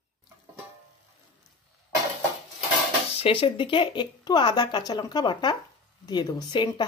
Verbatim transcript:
শেষের দিকে একটু আদা কাঁচা লঙ্কা বাটা দিয়ে দেবো, সেন্টটা